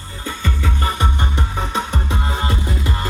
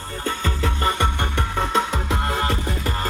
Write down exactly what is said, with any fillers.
(no speech)